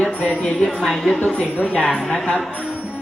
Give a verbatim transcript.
ยึดเวทียึดไมค์ยึดทุกสิ่งทุกอย่างนะครับ